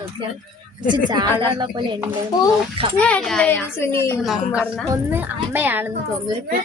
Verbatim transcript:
സാധാരണ പോലെ ഉണ്ട്. ഒന്ന് അമ്മയാണെന്ന് തോന്നുന്നു.